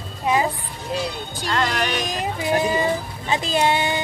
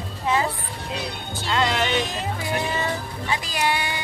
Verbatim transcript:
S T at the end.